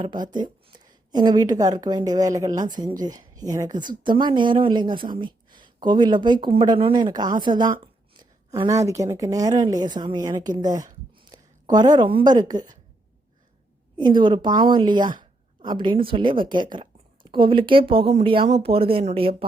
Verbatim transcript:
பார்த்து எங்கள் வீட்டுக்காரருக்கு வேண்டிய வேலைகள்லாம் செஞ்சு எனக்கு சுத்தமாக நேரம் இல்லைங்க சாமி. கோவிலில் போய் கும்பிடணுன்னு எனக்கு ஆசை தான், ஆனால் அதுக்கு எனக்கு நேரம் இல்லையே சாமி. எனக்கு இந்த குறை ரொம்ப இருக்குது, இது ஒரு பாவம் இல்லையா அப்படின்னு சொல்லி அவள் கேட்குறான். கோவிலுக்கே போக முடியாமல் போகிறது என்னுடைய